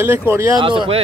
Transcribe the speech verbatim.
Él es coreano. Ah,